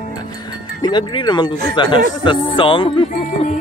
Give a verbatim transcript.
Ning agree naman ko sa sa song.